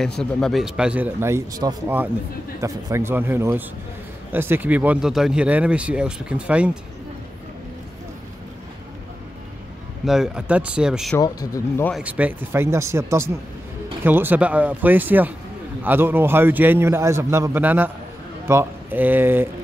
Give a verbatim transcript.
But maybe it's busier at night and stuff like that, and different things on, who knows. Let's take a wee wander down here anyway, see what else we can find. Now, I did say I was shocked, I did not expect to find this here. It doesn't, it looks a bit out of place here. I don't know how genuine it is, I've never been in it, but uh,